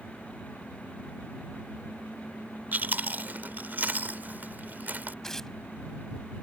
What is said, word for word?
(no speech)